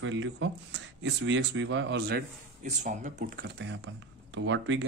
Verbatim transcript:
Value को इस we x we Y और जेड इस फॉर्म में पुट करते हैं अपन। तो व्हाट वी